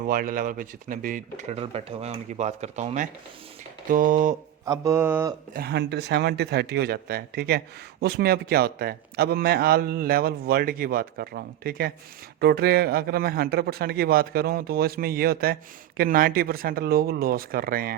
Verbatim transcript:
World level पे जितने भी ट्रेडर बैठे हुए हैं उनकी बात करता हूँ मैं। तो अब हंड्रेड सेवेंटी थर्टी हो जाता है, ठीक है। उसमें अब क्या होता है, अब मैं ऑल लेवल वर्ल्ड की बात कर रहा हूँ, ठीक है। टोटली अगर मैं हंड्रेड परसेंट की बात करूँ तो वो इसमें ये होता है कि नाइन्टी परसेंट लोग लॉस कर रहे हैं।